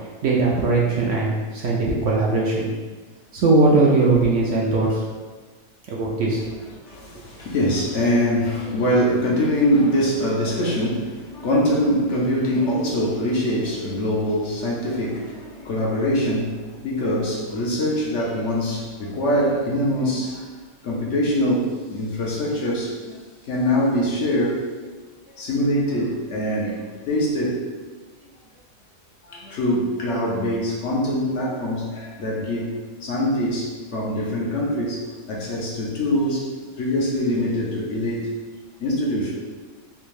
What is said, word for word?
data protection, and scientific collaboration. So, what are your opinions and thoughts about this? Yes, and while continuing this uh, discussion, quantum computing also reshapes the global scientific collaboration because research that once required enormous computational infrastructures can now be shared, simulated, and tested through cloud-based quantum platforms that give scientists from different countries access to tools previously limited to elite institutions.